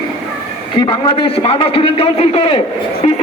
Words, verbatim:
কি Bangladesh Burma student council করে